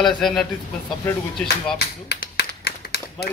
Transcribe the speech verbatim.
సపరేట్గా వచ్చేసి ఆఫీసు.